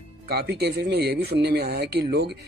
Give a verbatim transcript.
काफी केसेस में ये भी सुनने में आया है कि लोग